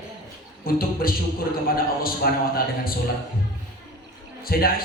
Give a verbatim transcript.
untuk bersyukur kepada Allah Subhanahu wa taala dengan salatku. Sayyidah